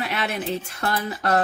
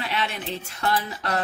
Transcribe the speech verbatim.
add in a ton of